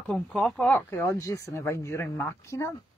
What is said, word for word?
con Coco che oggi se ne va in giro in macchina